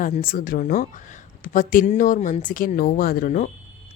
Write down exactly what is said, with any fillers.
ಅನಿಸಿದ್ರು ಪಾಪ ತಿನ್ನೋರು ಮನಸ್ಸಿಗೆ ನೋವಾದ್ರೂ